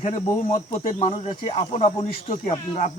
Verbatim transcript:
এখানে বহু মত পথের মানুষ আছে, আপন আপন ইষ্ট কি আপনারা